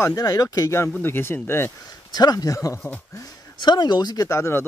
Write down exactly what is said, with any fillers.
안 되나 이렇게 얘기하는 분도 계시는데 저라면 서른 개 오십 개 따더라도